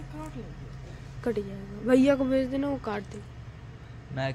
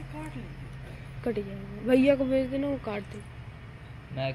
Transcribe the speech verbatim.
Cut जाएगा, भैया को भेज देना, वो काट दे।